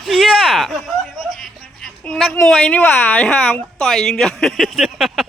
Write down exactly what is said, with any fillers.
เฮียนักมวยนี่หว่าห่าต่อยอย่างเดียว